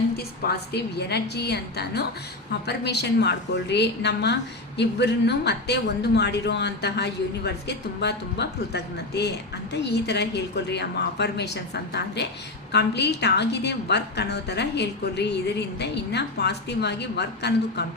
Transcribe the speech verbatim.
This positive energy ಅಂತಾನು affirmation ಮಾಡ್ಕೊಳ್ರಿ. ನಮ್ಮ ಇಬ್ಬರನ್ನು ಮತ್ತೆ ಒಂದು ಮಾಡಿರೋ ಅಂತಹ ಯೂನಿವರ್ಸ್ಗೆ ತುಂಬ ತುಂಬ ಕೃತಜ್ಞತೆ ಅಂತ ಈ ಥರ ಹೇಳ್ಕೊಳ್ರಿ ಅಮ್ಮ. ಅಫರ್ಮೇಷನ್ಸ್ ಅಂತ ಅಂದರೆ ಕಂಪ್ಲೀಟ್ ಆಗಿದೆ ವರ್ಕ್ ಅನ್ನೋ ಥರ ಹೇಳ್ಕೊಳ್ರಿ. ಇದರಿಂದ ಇನ್ನು ಪಾಸಿಟಿವ್ ಆಗಿ ವರ್ಕ್ ಅನ್ನೋದು ಕಂಪ್ಲೀಟ್